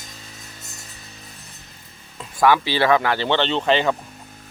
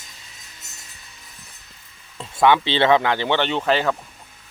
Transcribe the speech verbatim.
สามปีแล้วครับน่าจะหมดอายุไขครับ